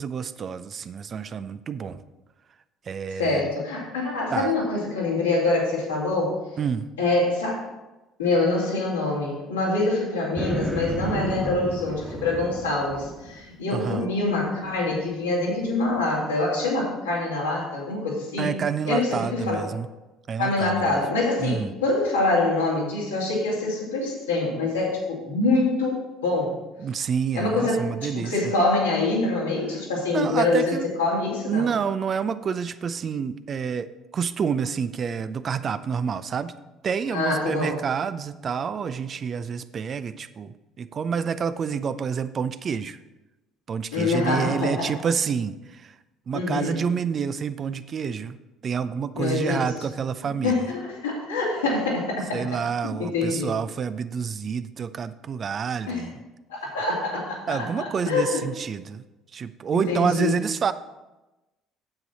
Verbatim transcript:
gostosa, assim, o restaurante lá é muito bom. Eh, Certo. Ah, sabe tá. uma coisa que eu lembrei agora que você falou? Hum. Eh, sa meu, eu não sei o nome. Uma vez eu fui pra Minas, mas não era lá em Belo Horizonte, eu fui pra Gonçalves, e eu Aham. comi uma carne que vinha dentro de uma lata, eu acho que chama carne na lata, alguma coisa Ah, é assim, carne e aí eu sempre me enlatada fa mesmo. É carne enlatada enlatada. mesmo. Mas assim, Hum. quando me falaram o nome disso, eu achei que ia ser super estranho, mas é, tipo, muito bom. Sim, É é, uma nossa, é coisa, uma tipo, que vocês delícia. comem aí normalmente? Tipo assim, Não, em Belo até que Horizonte você come isso, não? não, não é uma coisa tipo assim, eh, costume assim, que é do cardápio normal, sabe. Tem alguns Ah, tá bom. supermercados e tal, a gente às vezes pega, tipo, e come, mas não é aquela coisa igual, por exemplo, pão de queijo. Pão de queijo ele ele é tipo assim, uma casa de um Uhum. mineiro sem pão de queijo, tem alguma coisa Meu de errado com Deus. aquela família. Sei lá, o Entendi. pessoal foi abduzido e trocado por alien. Alguma coisa nesse sentido, tipo ou então às vezes Entendi. eles fa